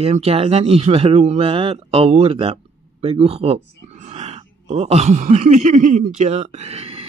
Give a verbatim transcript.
ام کردن این ور اونور آوردم. بگو خب آوردیم اینجا